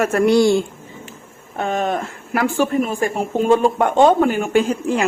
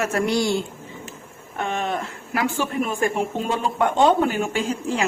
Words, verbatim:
ก็จะมีเอ่อน้ำซุปให้หนูใส่ผงปรุงรสลงไปโอ้มันนี่หนูไปเฮ็ดอีหยัง